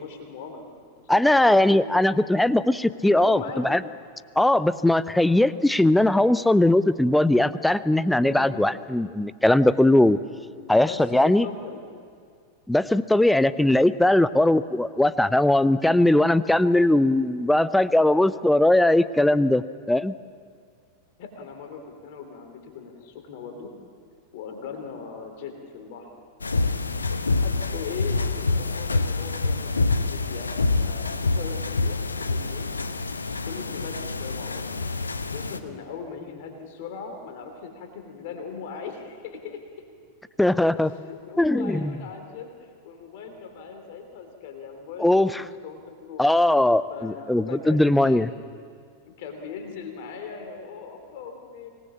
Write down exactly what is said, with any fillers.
انا يعني انا كنت بحب اخش كتير، اه كنت بحب. اه بس ما تخيلتش ان انا هوصل لنقطه البعد دي. انا كنت عارف ان احنا هنبعد، وعارف ان إن الكلام ده كله هيحصل يعني، بس في الطبيعي. لكن لقيت بقى الحوار و- واسع، فاهم؟ هو مكمل وانا مكمل، وبقى فجاه ببص ورايا ايه الكلام ده، فاهم؟ انا مره كنت انا وابن عمتي كنا في السخنه برضه، واجرنا جيت في البحر. اخره ايه كام مره اللي هو مثلا الجيت يعطل، فكل شويه يحصل بالليل، كله بيبدل شويه مع بعض. يحصل ان اول ما نيجي نهدي السرعه ما نعرفش نتحكم في البدايه، نقوم واقعين. نقوم واقعين من على الجيت. والموبايل كان معايا ساعتها، بس كان يعني موبايل اوف. سامسونج كان فاكره. اه، ف... ضد فكان الميه. كان بينزل معايا، هو هو فين.